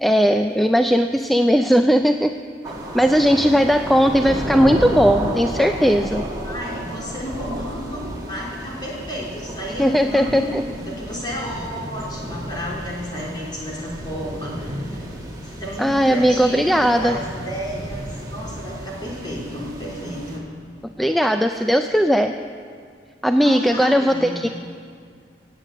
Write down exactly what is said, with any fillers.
É, eu imagino que sim mesmo. Mas a gente vai dar conta e vai ficar muito bom, tenho certeza. Ai, você não vai ficar perfeito. Isso aí porque você é ótima para organizar eventos dessa forma. Você tem uma Ai, amigo, criativa, obrigada. várias ideias. Nossa, vai ficar perfeito, perfeito. Obrigada, se Deus quiser. Amiga, agora eu vou ter que